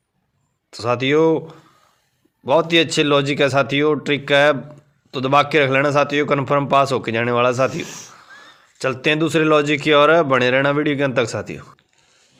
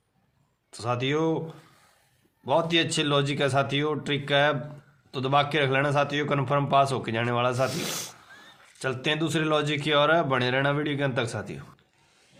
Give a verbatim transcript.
तो साथियों बहुत ही अच्छे लॉजिक है साथियों, ट्रिक है, तो दबा के रख लेना साथियों, कन्फर्म पास होके जाने वाला साथियों। चलते हैं दूसरे लॉजिक की ओर, बने रहना वीडियो के अंत तक साथियों।